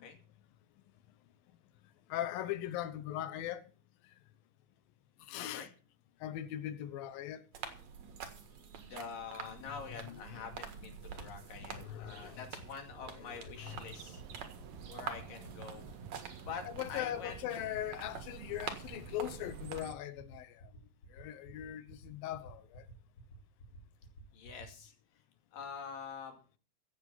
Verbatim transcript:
Okay? Uh, haven't you gone to Boracay yet? Sorry? Haven't you been to Boracay yet? Uh, now yet, I haven't been to Boracay yet. Uh, that's one of my wish lists where I can go. But, but, uh, I went... but uh, actually, you're actually closer to Boracay than I am. You're, you're just in Davao, right? Yes. Uh,